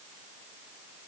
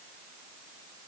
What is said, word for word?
(no speech)